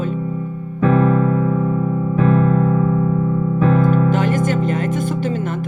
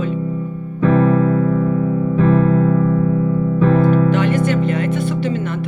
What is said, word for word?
Далі з'являється субдомінанта